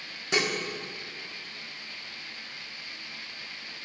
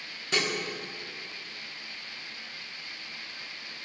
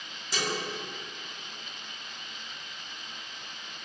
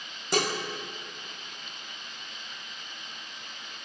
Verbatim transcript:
(no speech)